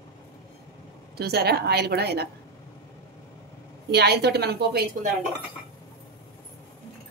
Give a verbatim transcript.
చూసారా ఆయిల్ కూడా ఇలా. ఈ ఆయిల్ తోటి మనం పోపు వేయించుకుందామండి.